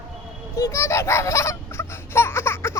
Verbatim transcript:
কি করে খাবে